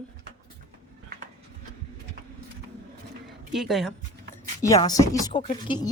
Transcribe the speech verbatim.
ये गए हम यहाँ से इसको खींच के